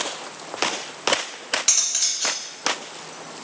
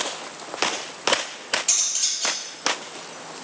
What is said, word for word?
(no speech)